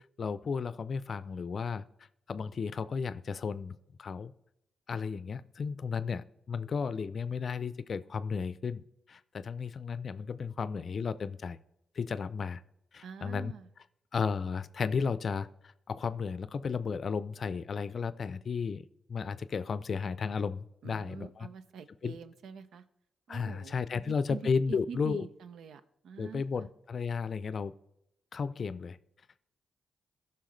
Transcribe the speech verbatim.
เราพูดแล้วเขาไม่ฟัง หรือว่า อะ บางทีเขาก็อยากจะซนของเขา อะไรอย่างเงี้ย ซึ่งตรงนั้นเนี่ย มันก็หลีกเลี่ยงไม่ได้ที่จะเกิดความเหนื่อยขึ้น แต่ทั้งนี้ทั้งนั้นเนี่ย มันก็เป็นความเหนื่อยที่เราเต็มใจที่จะรับมา อดังนั้น า เอ่อ แทนที่เราจะเอาความเหนื่อย แล้วก็ไประเบิดอารมณ์ใส่อะไรก็แล้วแต่ ที่มันอาจจะเกิดความเสียหายทางอารมณ์อืได้ ม แบบเวอ่า ามาใส่จะเเปก็น มใช่ไหมคะ? โอ้อา โฮ ใช่ แทนที่เราเปจ็ะนไปวิธีที่ดดุลูก จังเลยอะ อา หรือไปบค่่ะ ภรรยา อะไรอย่างเงี้ย เราเข้าเกมเลย